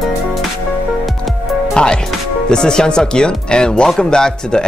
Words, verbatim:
Hi, this is Hyun Suk Yoon and welcome back to the